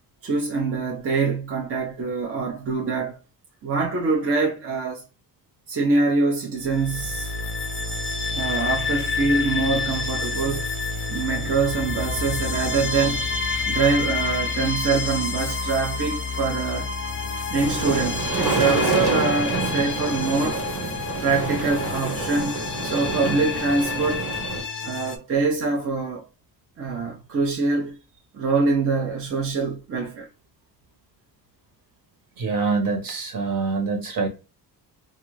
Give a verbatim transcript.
choose and uh, their contact uh, or do that want to do drive uh, scenario citizens uh, after feel more comfortable metros and buses rather than drive uh, themselves on bus traffic for uh, young students. It's also a safer, more practical option. So public transport uh, plays of a uh, crucial role in the social welfare. Yeah, that's uh, that's right.